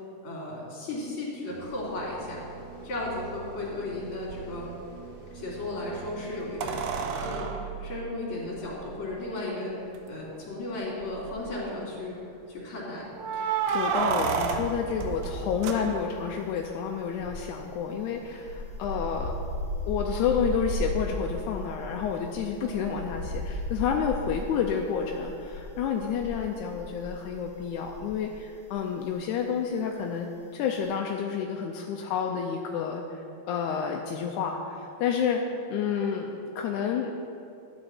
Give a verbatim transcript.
呃戏戏剧的刻画一下，这样子会不会对您的这个写作来说是有一个更深入一点的角度，或者另外一个呃从另外一个方向上去去看待？有道理，你说的这个我从来没有尝试过，也从来没有这样想过，因为呃我的所有东西都是写过之后就放那儿了，然后我就继续不停的往下写，就从来没有回顾的这个过程。然后你今天这样一讲，我觉得很有必要，因为嗯有些东西它可能确实当时就是一个很粗糙的一个呃几句话，但是嗯可能